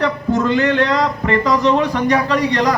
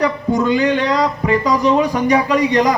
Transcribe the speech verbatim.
त्या पुरलेल्या प्रेताजवळ संध्याकाळी गेला